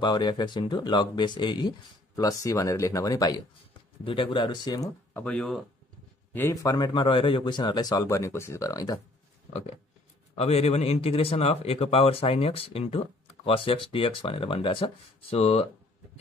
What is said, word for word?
Power F x into लग base एई plus सी भनेर लेख्न पनि पाइयो। दुईटा कुराहरु सेम हो। अब यो यही फर्मेटमा रहेर यो क्वेशनहरुलाई सल्भ गर्ने कोसिस गरौँ है त। ओके, अब हेर्यो भने इंटीग्रेशन अफ a को power sin x into cos x dx भनेर भनिरहेछ। सो